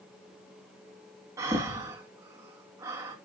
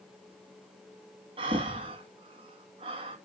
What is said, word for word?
(no speech)